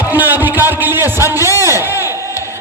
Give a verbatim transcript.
अपना अधिकार के लिए समझे।